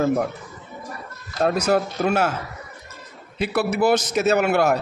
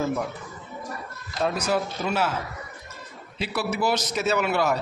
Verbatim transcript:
নৱেম্বৰ। তাৰপিছত তৃণা শিক্ষক দিৱস কেতিয়া পালন কৰা হয়?